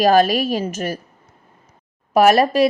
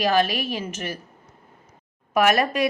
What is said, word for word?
யாலே என்று பல பேர்